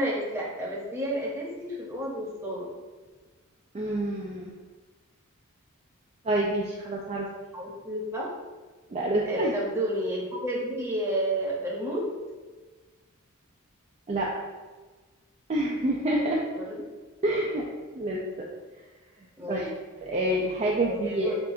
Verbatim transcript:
لأ، بس هي الأساسي في الأوض والصالة. إمم. طيب ماشي خلاص هارُص صح؟ لأ آآ لسه. طب دوري، أنتِ كده ادّيتِ ريموت؟ لأ. برضه؟ لسه. طيب ماشي. آآ الحاجة آآ دي دورِك.